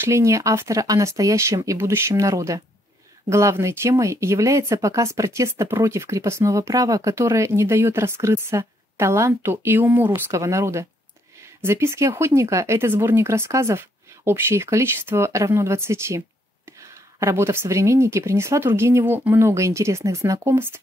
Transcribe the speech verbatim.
Мышление автора о настоящем и будущем народа. Главной темой является показ протеста против крепостного права, которое не дает раскрыться таланту и уму русского народа. «Записки охотника» — это сборник рассказов, общее их количество равно двадцати. Работа в «Современнике» принесла Тургеневу много интересных знакомств